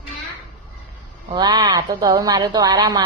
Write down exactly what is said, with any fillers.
વાહ, તો તો હવે મારે તો આરામ